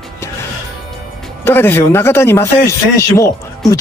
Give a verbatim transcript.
だからですよ、中谷正義選手も